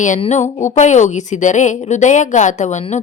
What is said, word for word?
ಯನ್ನು ಉಪಯೋಗಿಸಿದರೆ ಹೃದಯಘಾತವನ್ನು